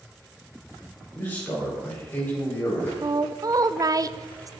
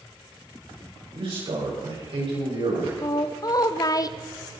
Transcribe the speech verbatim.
You start by hating the earth. Oh, all right.